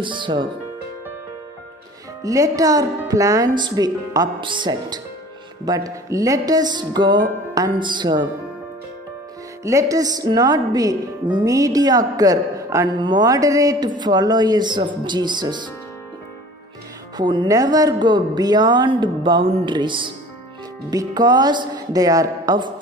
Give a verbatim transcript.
serve. Let our plans be upset, but let us go and serve. Let us not be mediocre and moderate followers of Jesus, who never go beyond boundaries because they are afraid